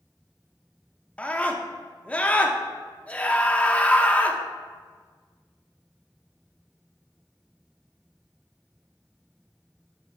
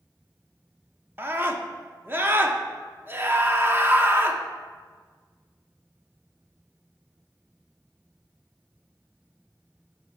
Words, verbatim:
(no speech)